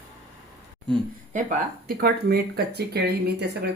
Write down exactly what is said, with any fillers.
हे पहा, तिखट, मीठ, कच्ची केळी मी ते सगळे